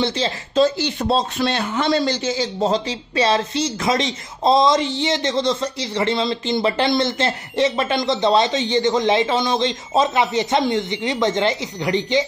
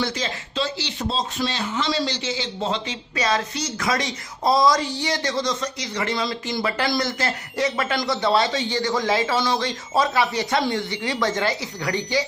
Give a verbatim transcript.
मिलती है। तो इस बॉक्स में हमें मिलती है एक बहुत ही प्यारी सी घड़ी। और ये देखो दोस्तों, इस घड़ी में हमें तीन बटन मिलते हैं। एक बटन को दबाए तो ये देखो लाइट ऑन हो गई और काफी अच्छा म्यूजिक भी बज रहा है इस घड़ी के